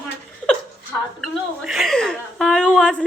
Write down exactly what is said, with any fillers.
আর ও আসলে